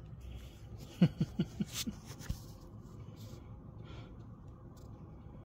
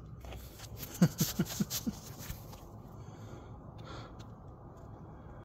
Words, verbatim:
(no speech)